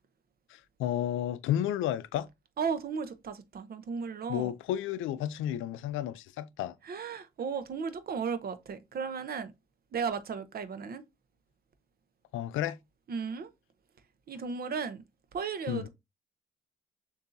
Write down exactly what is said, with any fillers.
어, 동물로 할까? 어, 동물 좋다, 좋다. 그럼 동물로. 뭐, 포유류, 파충류 이런 거 상관없이 싹 다. 오, 동물 조금 어려울 것 같아. 그러면은 내가 맞춰볼까, 이번에는? 어, 그래? 음, 이 동물은 포유류 음.